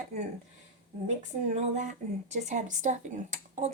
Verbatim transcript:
and mixing and all that, and just had to stuff it and all